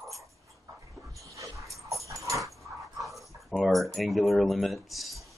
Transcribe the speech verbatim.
our angular limits